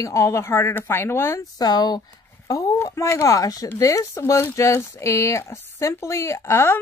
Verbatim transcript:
all the harder to find ones. So, oh my gosh, this was just a simply amazing